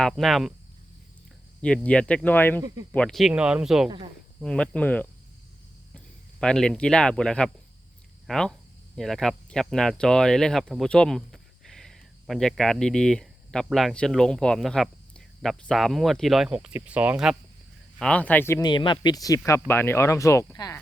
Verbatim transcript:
อาบน้ำยืดเหยียดจักหน่อยปวดขิ้งเนาะน้ำโศกมัดมือปานเล่นกีฬาบุญแล้วครับเอานี่แหละครับแคปหน้าจอเลยเลยครับท่านผู้ชมบรรยากาศดีๆดับล่างเชิญลงพร้อมนะครับดับสามงวดที่ร้อยหกสิบสองครับเอาถ่ายคลิปนี้มาปิดคลิปครับบ่ายนี้เอาน้ำโศก